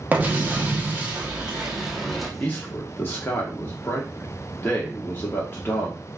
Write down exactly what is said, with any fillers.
Eastward, the sky was brightening. Day was about to dawn.